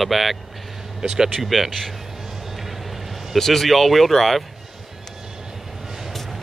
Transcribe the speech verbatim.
the back. It's got two bench. This is the all-wheel drive.